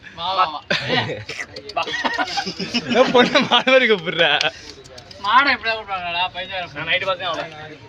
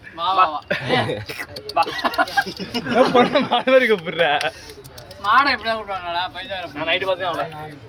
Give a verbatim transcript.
பொண்ணு மாடு மாதிரி கூப்பிடுற மாடை எப்படியா கூப்பிடுவாங்கடா பைசா நைட்டு பார்த்து அவ்வளோ